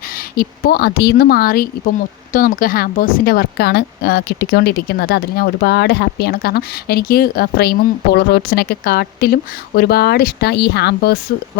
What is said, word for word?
ഇപ്പോൾ അതിൽ നിന്ന് മാറി ഇപ്പോൾ മൊത്തം നമുക്ക് ഹാമ്പേഴ്സിൻ്റെ വർക്കാണ് കിട്ടിക്കൊണ്ടിരിക്കുന്നത്. അതിൽ ഞാൻ ഒരുപാട് ഹാപ്പിയാണ്. കാരണം എനിക്ക് ഫ്രെയിമും പോളറോയിഡ്സിനൊക്കെ കാട്ടിലും ഒരുപാട് ഇഷ്ടം ഈ ഹാമ്പേഴ്സ്